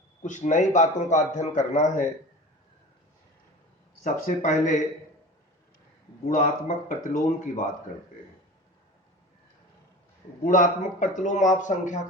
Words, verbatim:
कुछ नई बातों का अध्ययन करना है। सबसे पहले गुणात्मक प्रतिलोम की बात करते हैं। गुणात्मक प्रतिलोम आप संख्या